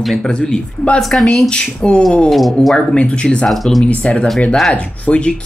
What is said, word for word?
Movimento Brasil Livre. Basicamente, o, o argumento utilizado pelo Ministério da Verdade foi de